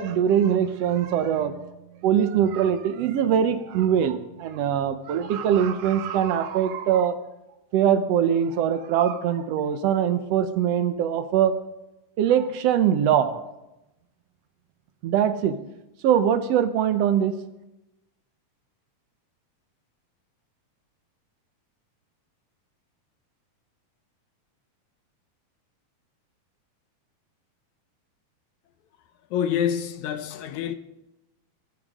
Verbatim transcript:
during elections or uh, police neutrality is a very cruel, and uh, political influence can affect uh, fair pollings or crowd controls or enforcement of a election law. That's it. So what's your point on this? Oh yes, that's again